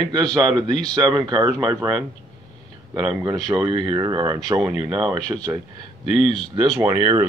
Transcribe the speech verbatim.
Take this out of these seven cars, my friend, that I'm going to show you here, or I'm showing you now, I should say. These, this one here is